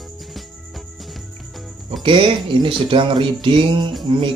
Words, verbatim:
Oke, ini sedang reading mic